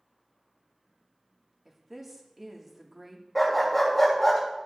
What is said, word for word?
If this is the great